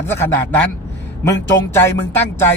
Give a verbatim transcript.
ซะขนาดนั้นมึงจงใจมึงตั้งใจ